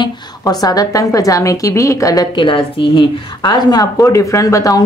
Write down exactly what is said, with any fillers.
और सादा तंग पजामे की भी एक अलग क्लास दी है। आज मैं आपको डिफरेंट बताऊंगी